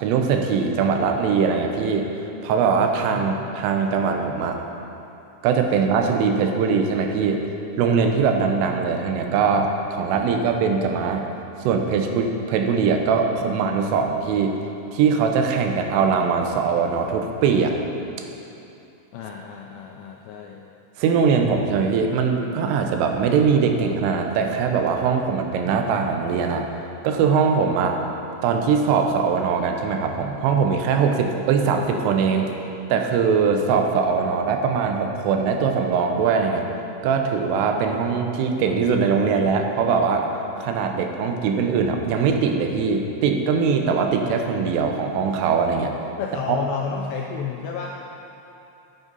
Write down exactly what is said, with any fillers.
เป็นลูกเศรษฐีจังหวัดลาดลีอะไรเงี้ยพี่เพราะแบบว่าทางทางจังหวัดผมอะก็จะเป็นราชบุรีเพชรบุรีใช่ไหมพี่โรงเรียนที่แบบดังๆเลยทางเนี้ยก็ของลาดลีก็เป็นจมาศส่วนเพชรบุเพชรบุรีอะก็พรหมานุสรณ์ที่ที่เขาจะแข่งกันเอารางวัลสอวนทุกๆปีอะอ่าอ่าอ่าอ่าใช่ซึ่งโรงเรียนผมใช่ไหมพี่มันก็อาจจะแบบไม่ได้มีเด็กเก่งขนาดนั้นแต่แค่แบบว่าห้องผมมันเป็นหน้าตาของโรงเรียนอะก็คือห้องผมอะตอนที่สอบสอวนกันใช่ไหมครับผมห้องผมมีแค่หกสิบเอ้ยสามสิบคนเองแต่คือสอบสอวนได้ประมาณหกคนได้ตัวสำรองด้วยอะไรเงี้ยก็ถือว่าเป็นห้องที่เก่งที่สุดในโรงเรียนแล้วเพราะแบบว่าขนาดเด็กห้องกิฟต์อื่นๆอะยังไม่ติดเลยพี่ติดก็มีแต่ว่าติดแค่คนเดียวของห้องเขาอะไรเงี้ยแต่แต่ห้องเรามันต้องใช้ทุนใช่ปะ